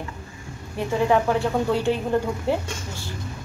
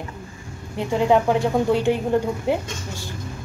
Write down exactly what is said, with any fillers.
ভেতরে তারপরে যখন দই দইগুলো ঢুকবে